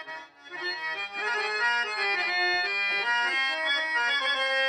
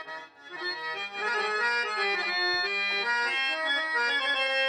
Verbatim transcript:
(no speech)